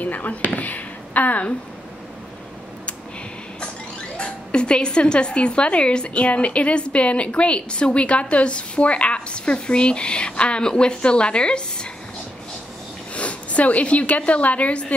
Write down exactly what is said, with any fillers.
that one. Um, they sent us these letters and it has been great. So we got those four apps for free um, with the letters. So if you get the letters,